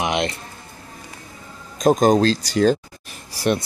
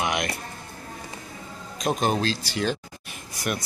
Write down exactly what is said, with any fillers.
my cocoa wheats here, since